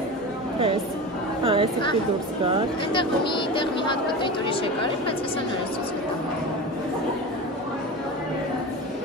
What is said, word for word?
Ես, հա, ես իպի դուրս գար։ Այնտեղ մի տեղ մի հատ պտրի տուրիշ է կարել, բայց հեսա նորից ցույց կտամ։